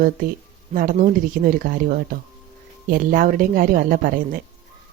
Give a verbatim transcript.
ജീവിതത്തിൽ നടന്നുകൊണ്ടിരിക്കുന്ന ഒരു കാര്യമാണ് കേട്ടോ. എല്ലാവരുടെയും കാര്യമല്ല പറയുന്നത്.